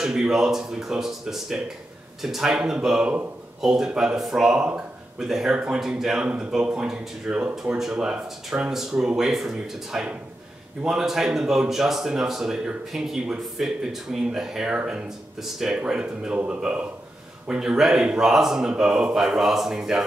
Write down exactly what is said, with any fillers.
should be relatively close to the stick. To tighten the bow, hold it by the frog, with the hair pointing down and the bow pointing to your, towards your left. Turn the screw away from you to tighten. You want to tighten the bow just enough so that your pinky would fit between the hair and the stick, right at the middle of the bow. When you're ready, rosin the bow by rosining down